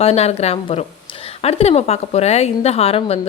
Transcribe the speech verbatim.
பதினாறு கிராம் வரும். அடுத்து நம்ம பார்க்க போகிற இந்த ஹாரம் வந்து